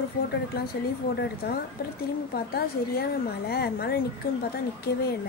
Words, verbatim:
ஒரு ஃபோட்டோ எடுக்கலாம் சொல்லி ஃபோட்டோ எடுத்தோம். அப்புறம் திரும்பி பார்த்தா சரியான மழை மழை நிற்குன்னு பார்த்தா நிற்கவே இல்லை.